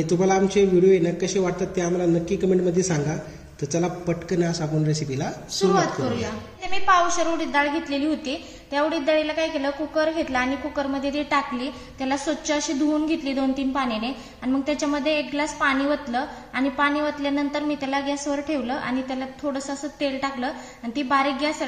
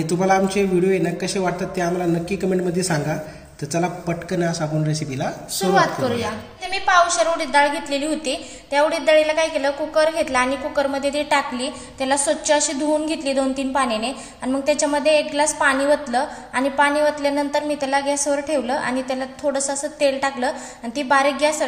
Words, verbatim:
तुम्हाला आमचे व्हिडिओ आहे ना कसे वाटतात ते आम्हाला नक्की कमेंट मध्ये सांगा। तर चला पटकन आज आपण रेसिपीला सुरुवात करूया। ते मी पावशेर उडीद डाळ घेतलेली होती, त्या उडीद डाळीला काय केलं, कुकर घेतला आणि कुकर मध्ये ती टाकली, त्याला स्वच्छ अशी धुवून घेतली दोन तीन पाण्याने आणि मग त्याच्यामध्ये एक ग्लास पाणी वतलं आणि पाणी वतल्यानंतर मी त्याला गॅसवर ठेवलं आणि त्याला थोडंसं असं तेल टाकलं आणि ती बारीक गॅस